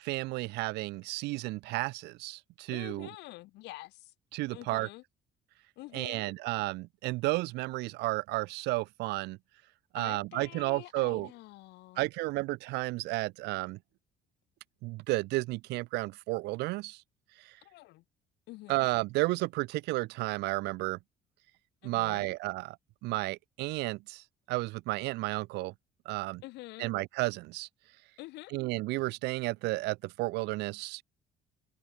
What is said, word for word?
family having season passes to Mhm, yes. to the park, Mhm. Mhm. and, um, and those memories are are so fun. Um, Aren't I can they? I also I know. can remember times at, um, the Disney Campground Fort Wilderness. Mm. Mhm. Uh, there was a particular time I remember Mhm. my, uh, my aunt I was with my aunt and my uncle, um, and Mhm. my cousins, Mhm. and we were staying at the at the Fort Wilderness